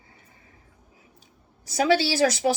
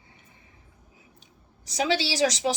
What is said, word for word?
Some of these are supposed